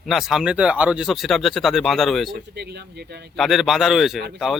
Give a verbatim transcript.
না সামনে তো আরো যেসব সেটআপ যাচ্ছে তাদের বাঁধা রয়েছে, দেখলাম যেটা নাকি তাদের বাঁধা রয়েছে, তাহলে